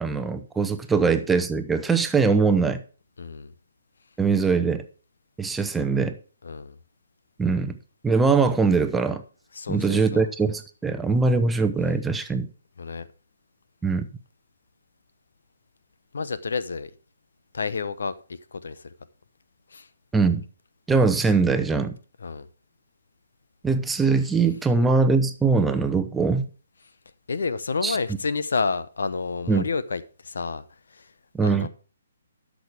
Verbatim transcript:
あの、高速とか行ったりするけど、確かに思んない。うん。海沿いで、一車線で。うん。うん。で、まあまあ混んでるから、ほんとそうそうそ渋滞しやすくて、あんまり面白くない、確かに。う。ね。うん。まあじゃあとりあえず太平洋側行くことにするか。うん。じゃあまず仙台じゃん。うん。で、次、泊まれそうなのどこ？え、でもその前に普通にさ、あの、うん。盛岡行ってさ、あの、うん。